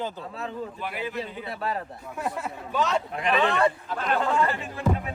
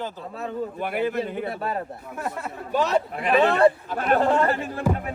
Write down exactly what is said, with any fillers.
અમાર હું વાગાઈએ તો નહીં બાર હતા